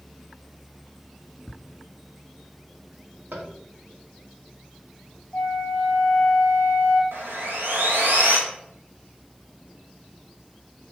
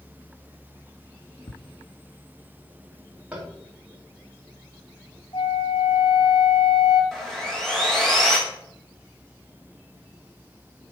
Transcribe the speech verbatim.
(no speech)